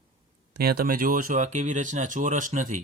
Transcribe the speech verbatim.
અહીંયા તમે જુઓ છો આ કેવી રચના ચોરસ નથી,